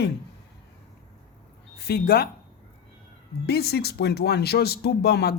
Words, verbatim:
Figure B six point one shows two bar mag